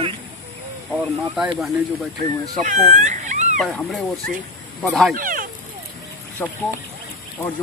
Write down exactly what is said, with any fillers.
और माताएं बहनें जो बैठे हुए हैं सबको हमारे ओर से बधाई सबको। और जो